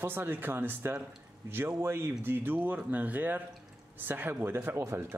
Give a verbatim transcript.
فصل الكانستر جوا يبدي يدور من غير سحب ودفع وفلتة.